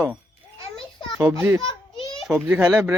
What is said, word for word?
সবজি সবজি খাইলে